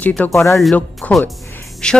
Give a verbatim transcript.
চিত করার লক্ষ্য